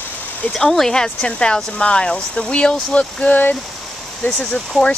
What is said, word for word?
It only has ten thousand miles. The wheels look good. This is, of course,